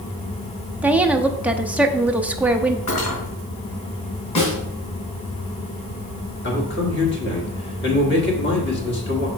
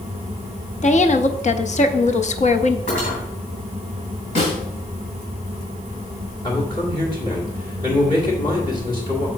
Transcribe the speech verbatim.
Diana looked at a certain little square window. I will come here tonight, and will make it my business to watch.